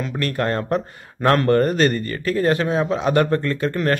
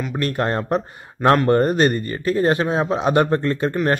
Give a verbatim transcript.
Company का यहाँ पर नाम वगैरह दे दीजिए। ठीक है, जैसे मैं यहाँ पर अदर पर क्लिक करके नेक्स्ट